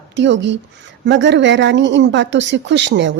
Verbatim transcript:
होगी, मगर वह रानी इन बातों से खुश न हुई।